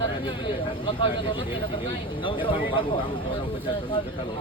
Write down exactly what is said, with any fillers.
લખાવ્યો તો લખી નકર કાંઈ નહીં.